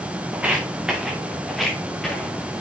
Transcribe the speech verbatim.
(no speech)